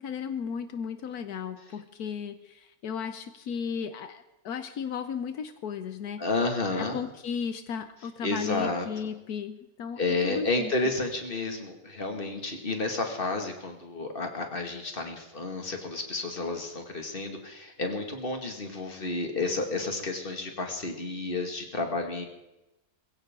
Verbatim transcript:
brincadeira muito, muito legal, porque eu acho que a eu acho que envolve muitas coisas, né, a Aham. conquista, o trabalho em Exato. equipe, então é tudo É, é junto. interessante mesmo, realmente. E nessa fase, quando a a a gente está na infância, quando as pessoas elas estão crescendo, é muito bom desenvolver essa essas questões de parcerias, de trabalho em